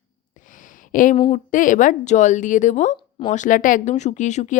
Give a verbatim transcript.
এই মুহূর্তে এবার জল দিয়ে দেব। মশলাটা একদম শুকিয়ে শুকিয়ে